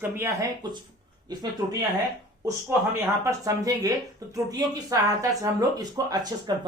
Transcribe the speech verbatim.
कमियां हैं, कुछ इसमें त्रुटियां हैं, उसको हम यहाँ पर समझेंगे। तो त्रुटियों की सहायता से हम लोग इसको अच्छे से